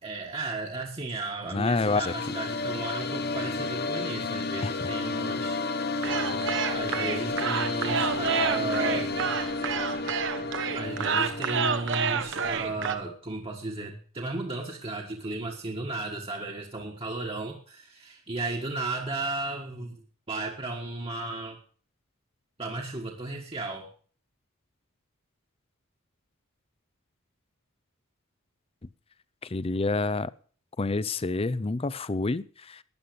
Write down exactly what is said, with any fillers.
É, ah, assim, a, a minha né? Eu acho cidade, a que. cidade que eu moro é um pouco parecida com isso. Às vezes tem uns. Às vezes tem uns. ah, Às vezes tem uns. ah, como eu posso dizer? Tem umas mudanças cara, de clima assim do nada, sabe? Às vezes tá um calorão. E aí do nada vai pra uma. Pra uma chuva torrencial. Queria conhecer, nunca fui.